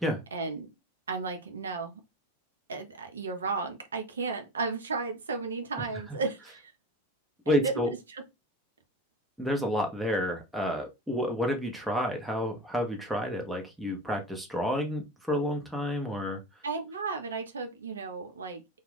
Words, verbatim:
Yeah. And I'm like, no, you're wrong. I can't. I've tried so many times. Wait, so just... there's a lot there. Uh, wh- what have you tried? How, how have you tried it? Like you practiced drawing for a long time or? I have, and I took, you know, like